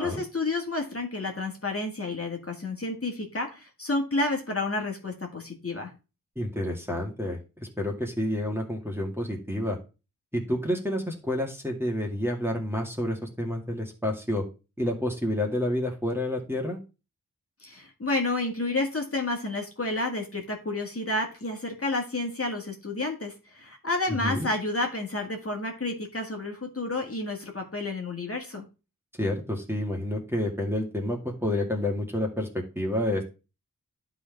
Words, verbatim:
Los estudios muestran que la transparencia y la educación científica son claves para una respuesta positiva. Interesante. Espero que sí llegue a una conclusión positiva. ¿Y tú crees que en las escuelas se debería hablar más sobre esos temas del espacio y la posibilidad de la vida fuera de la Tierra? Bueno, incluir estos temas en la escuela despierta curiosidad y acerca la ciencia a los estudiantes. Además, Ujú. ayuda a pensar de forma crítica sobre el futuro y nuestro papel en el universo. Cierto, sí, imagino que depende del tema, pues podría cambiar mucho la perspectiva de esto.